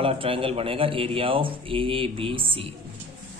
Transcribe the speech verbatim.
बड़ा ट्रायंगल बनेगा area of A B C.